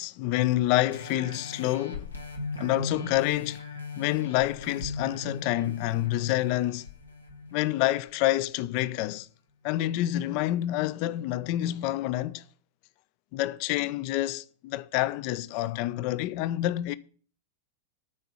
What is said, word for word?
when life feels slow, and also courage when life feels uncertain, and resilience when life tries to break us. And it is remind us that nothing is permanent, that changes, that challenges are temporary, and that